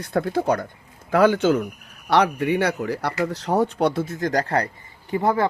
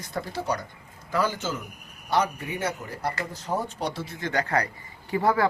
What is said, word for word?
স্থাপিত করার। তাহলে চলুন আর দেরি না করে আপনাদের সহজ পদ্ধতিতে দেখায় কিভাবে